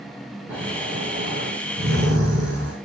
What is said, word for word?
(no speech)